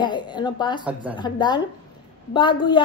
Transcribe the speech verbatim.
Ano pa? Hagdan. Hagdan. Bago yan.